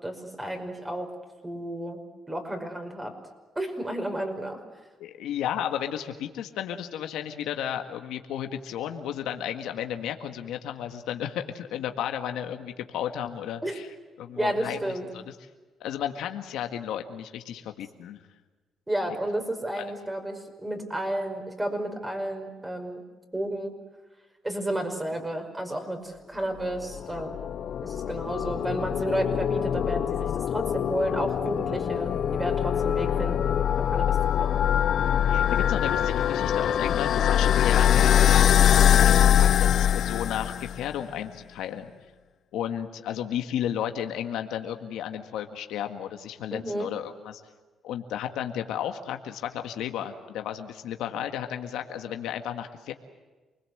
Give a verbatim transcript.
das ist eigentlich auch zu locker gehandhabt, meiner Meinung nach. Ja, aber wenn du es verbietest, dann würdest du wahrscheinlich wieder da irgendwie Prohibition, wo sie dann eigentlich am Ende mehr konsumiert haben, weil sie es dann in der Badewanne irgendwie gebraut haben oder irgendwo Ja, das heimlich und stimmt. so. Das, also man kann es ja den Leuten nicht richtig verbieten. Ja, und das ist eigentlich, glaube ich, mit allen, ich glaube, mit allen ähm, Drogen ist es immer dasselbe. Also auch mit Cannabis, da ist es genauso. Wenn man es den Leuten verbietet, dann werden sie sich das trotzdem holen. Auch Jugendliche, die werden trotzdem einen Weg finden, an Cannabis zu kommen. Da gibt es noch eine lustige Geschichte aus England. Es ist auch schwer, so nach Gefährdung einzuteilen. Und also wie viele Leute in England dann irgendwie an den Folgen sterben oder sich verletzen Mhm. oder irgendwas. Und da hat dann der Beauftragte, das war glaube ich Labour, und der war so ein bisschen liberal, der hat dann gesagt, also wenn wir einfach nach Gefährdung